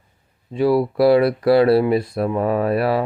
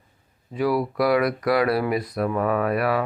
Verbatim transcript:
जो कण कण में समाया।